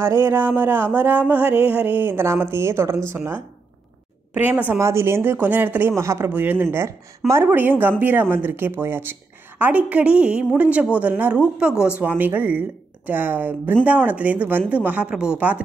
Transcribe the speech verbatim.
ஹரே ராம ராம ராம ஹரே ஹரே இந்த நாமத்தையே தொடர்ந்து சொன்னார். பிரேம சமாதியிலேருந்து கொஞ்ச நேரத்துலேயே மகாபிரபு எழுந்துட்டார். மறுபடியும் கம்பீரா மந்திருக்கே போயாச்சு. அடிக்கடி முடிஞ்ச போதெல்லாம் ரூப கோஸ்வாமிகள் பிருந்தாவனத்திலேருந்து வந்து மகாபிரபுவை பார்த்து